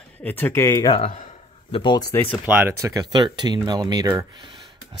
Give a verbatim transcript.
it took a, uh, the bolts they supplied, it took a thirteen millimeter